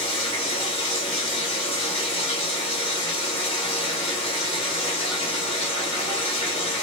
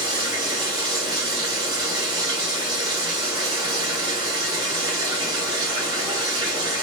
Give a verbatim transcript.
(no speech)